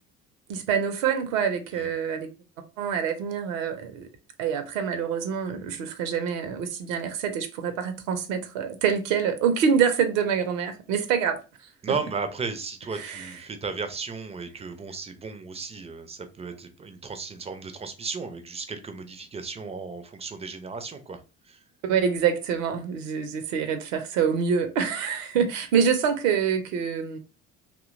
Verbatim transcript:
Hispanophone quoi avec, heu, avec mes enfants à l'avenir, heu et après malheureusement, je ferai jamais, heu, aussi bien les recettes et je pourrais pas transmettre, heu, telle quelle aucune des recettes de ma grand-mère, mais c'est pas grave. Non, mais après, si toi tu fais ta version et que bon, c'est bon aussi, heu, ça peut être une trans une forme de transmission avec juste quelques modifications en fonction des générations, quoi. Ouais, exactement. Je j'essayerai de faire ça au mieux. Mais je sens que que, mmh